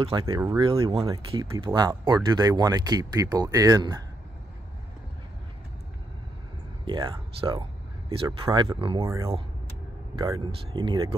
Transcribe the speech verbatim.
Look like they really want to keep people out. Or do they want to keep people in? Yeah, so these are private memorial gardens. You need a